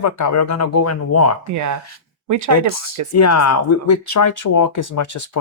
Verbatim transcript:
we're gonna go and walk. Yeah, we try to walk as much as possible. Yeah, we, we try to walk as much as possible.